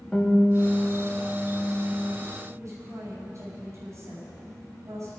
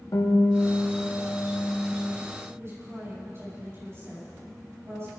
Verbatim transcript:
which according to ChatGPT said was